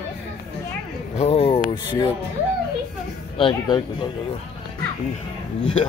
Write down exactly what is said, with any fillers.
Oh shit. Thank you, thank you, thank you. Yeah.